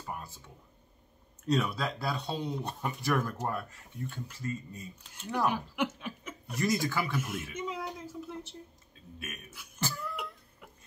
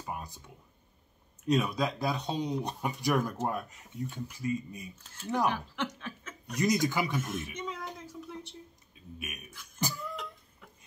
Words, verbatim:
responsible. You know, that, that whole Jerry Maguire, you complete me. No. You need to come complete it. You mean I didn't complete you? No.